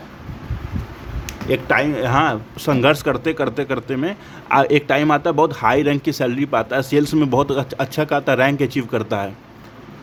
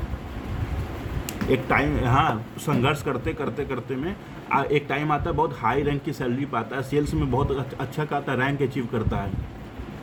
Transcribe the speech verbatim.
एक टाइम हाँ संघर्ष करते करते करते में एक टाइम आता है बहुत हाई रैंक की सैलरी पाता है, सेल्स में बहुत अच्छा खासा रैंक अचीव करता है।